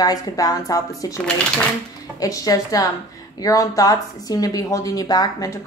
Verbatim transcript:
guys could balance out the situation. It's just um, your own thoughts seem to be holding you back. Mental